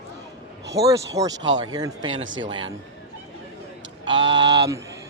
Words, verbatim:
Horus Horse Collar here in Fantasyland. Um,